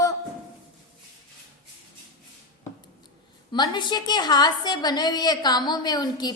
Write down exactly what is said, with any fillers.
मनुष्य के हाथ से बने हुए कामों में उनकी